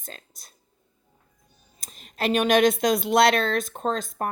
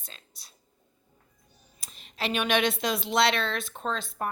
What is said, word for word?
And you'll notice those letters correspond